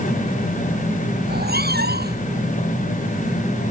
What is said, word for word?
(no speech)